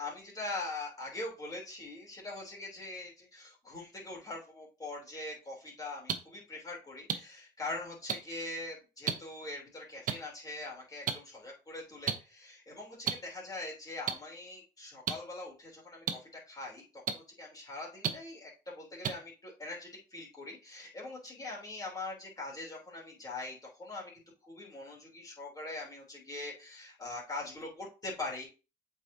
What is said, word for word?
আমি যেটা আগেও বলেছি সেটা হচ্ছে গিয়ে যে, যে ঘুম থেকে ওঠার প পর যে কফিটা আমি খুবই প্রেফার করি। কারণ হচ্ছে গিয়ে যেহেতু এর ভিতরে ক্যাফেইন আছে আমাকে একদম সজাগ করে তুলে। এবং হচ্ছে গিয়ে দেখা যায় যে আমি সকালবেলা উঠে যখন আমি কফিটা খাই তখন হচ্ছে গিয়ে আমি সারাদিনটাই একটা বলতে গেলে আমি একটু এনার্জেটিক ফিল করি। এবং হচ্ছে গিয়ে আমি আমার যে কাজে যখন আমি যাই তখনও আমি কিন্তু খুবই মনোযোগী সহকারে আমি হচ্ছে গিয়ে আ কাজগুলো করতে পারি।